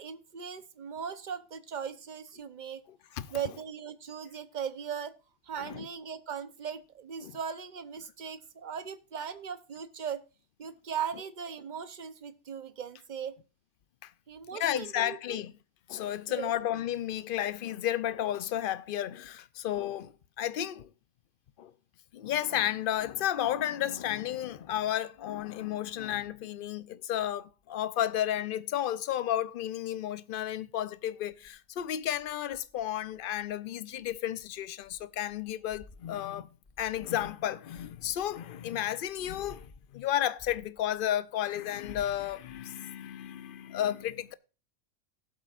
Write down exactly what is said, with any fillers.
influence most of the choices you make, whether you choose a career, handling a conflict, resolving a mistakes, or you plan your future. You carry the emotions with you, we can say. Yeah, Emotional intelligence, exactly. So it's a yes. not only make life easier but also happier. So I think yes, and uh, it's about understanding our own emotional and feeling. It's a of other, and it's also about meaning emotional in positive way. So we can uh, respond and uh, easily different situations. So can give a uh, an example. So imagine you you are upset because uh, college and uh, uh, critical